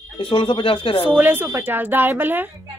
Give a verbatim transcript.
सोलह सौ पचास का सोलह सौ पचास डायबल है।